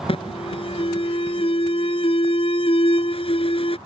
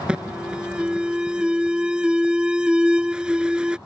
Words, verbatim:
(no speech)